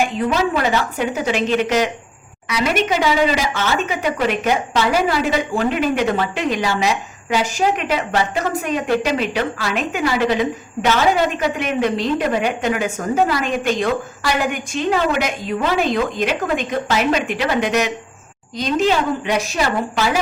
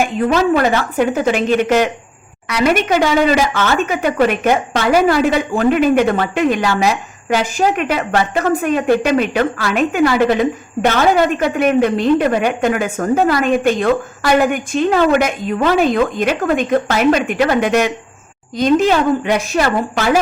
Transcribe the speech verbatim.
Yuan மூலதான் செலுத்த தொடங்கி இருக்கு. அமெரிக்க டாலரோட ஆதிக்கத்தை குறைக்க பல நாடுகள் ஒன்றிணைந்தது மட்டும் இல்லாம ரஷ்யா கிட்ட வர்த்தகம் செய்ய திட்டமிட்டும் அனைத்து நாடுகளும் டாலர் ஆதிக்கத்திலிருந்து மீண்டு வர தன்னோட சொந்த நாணயத்தையோ அல்லது சீனாவோட யுவானையோ இறக்குமதிக்கு பயன்படுத்திட்டு வந்தது. இந்தியாவும் ரஷ்யாவும் பல